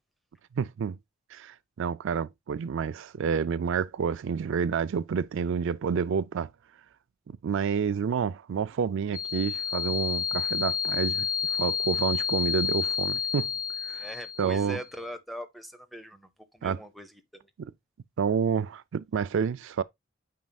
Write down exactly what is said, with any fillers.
Não, cara, pô, demais. É, me marcou, assim, de verdade. Eu pretendo um dia poder voltar. Mas, irmão, uma fominha aqui, fazer um café da tarde. Fala, covão de comida deu fome. É, pois é, Então, tava, tava pensando mesmo, não vou comer a- alguma coisa aqui também. então, mais tarde a gente se fala.